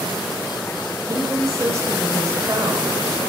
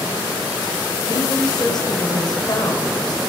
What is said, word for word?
He researched the English pounds.